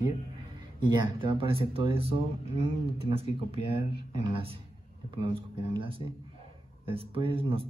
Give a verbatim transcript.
y ya te va a aparecer todo eso. Y tienes que copiar enlace. Le ponemos copiar enlace. Después nos